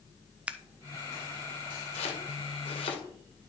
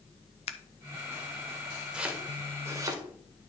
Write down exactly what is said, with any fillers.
(no speech)